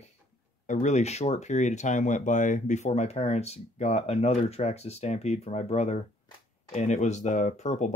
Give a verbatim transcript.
a really short period of time went by before my parents got another Traxxas Stampede for my brother, and it was the purple